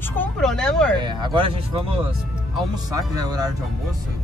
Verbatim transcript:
A gente comprou, né, amor? É, agora a gente vamos almoçar, que já é horário de almoço.